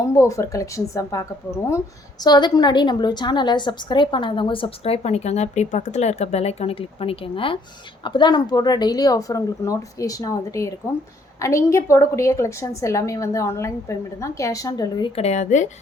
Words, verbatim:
Combo offer collections தான் பார்க்க போகிறோம். ஸோ அதுக்கு முன்னாடி நம்மளோட சேனலை சப்ஸ்கிரைப் பண்ணாதவங்க சப்ஸ்கிரைப் பண்ணிக்கோங்க. அப்படி பக்கத்தில் இருக்க பெல் ஐக்கானை கிளிக் பண்ணிக்கோங்க. அப்போ தான் நம்ம போடுற டெய்லி ஆஃபர் உங்களுக்கு நோட்டிஃபிகேஷனாக வந்துகிட்டே இருக்கும். அண்ட் இங்கே போடக்கூடிய கலெக்ஷன்ஸ் எல்லாமே வந்து ஆன்லைன் பேமெண்ட் தான், கேஷ் ஆன் டெலிவரி கிடையாது.